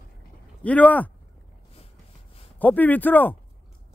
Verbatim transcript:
이리 와. 고삐 밑으로.